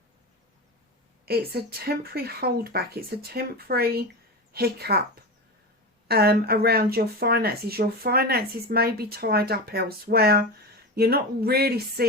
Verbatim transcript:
it's a temporary holdback. It's a temporary hiccup um, around your finances. Your finances may be tied up elsewhere. You're not really seeing